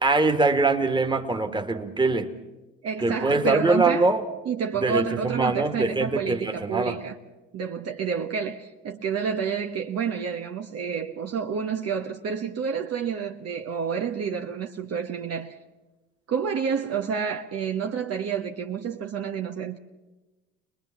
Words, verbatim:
ahí está el gran dilema con lo que hace Bukele. Exacto, que puede estar violando y te pongo derechos otro, otro humanos de gente política que no hace nada. De, de Bukele. Es que es el detalle de que, bueno, ya digamos, eh, puso unos que otros, pero si tú eres dueño de, de, o eres líder de una estructura criminal, ¿cómo harías, o sea, eh, no tratarías de que muchas personas inocentes